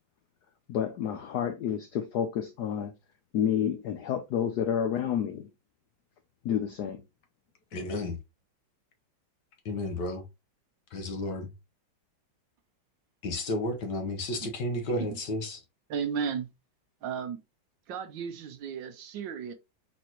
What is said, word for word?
but my heart is to focus on me and help those that are around me do the same. Amen. Amen, bro. Praise the Lord. He's still working on me. Sister Candy, go ahead, sis. Amen. Um, God uses the Assyrian